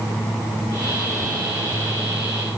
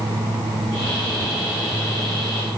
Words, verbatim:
(no speech)